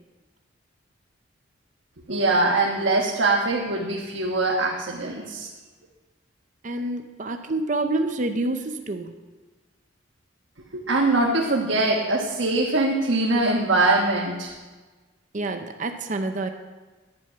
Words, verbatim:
Yeah, and less traffic would be fewer accidents. And parking problems reduces too. And not to forget a safe and cleaner environment. Yeah, that's another.